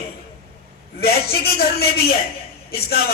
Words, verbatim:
वैश्य के घर में भी है इसका